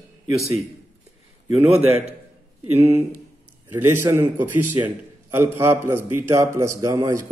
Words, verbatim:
You see, you know that in relation and coefficient, alpha plus beta plus gamma is